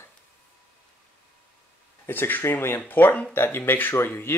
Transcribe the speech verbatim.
It's extremely important that you make sure you use